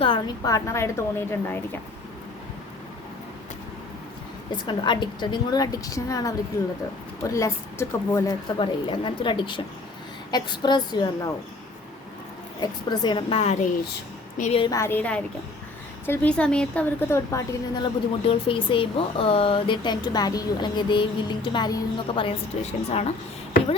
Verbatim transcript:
Karmic പാർട്ട്ണറായിട്ട് തോന്നിയിട്ടുണ്ടായിരിക്കാം. Just കണ്ടു addicted, നിങ്ങളൊരു അഡിക്ഷനാണ് അവർക്കുള്ളത്, ഒരു ലെസ്റ്റൊക്കെ പോലത്തെ പറയില്ല, അങ്ങനത്തെ ഒരു addiction. Express your love, express ചെയ്യണം. മാരേജ്, മേ ബി ഒരു മാരീഡ് ആയിരിക്കാം. ചിലപ്പോൾ ഈ സമയത്ത് അവർക്ക് തേർഡ് പാർട്ടിയിൽ നിന്നുള്ള ബുദ്ധിമുട്ടുകൾ ഫേസ് ചെയ്യുമ്പോൾ ദേ ടെൻ ടു മാരി യു അല്ലെങ്കിൽ ദേ വില്ലിങ് ടു മാരി യു എന്നൊക്കെ പറയുന്ന സിറ്റുവേഷൻസ് ആണ് ഇവിടെ